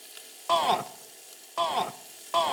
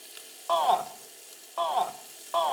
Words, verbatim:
Oh!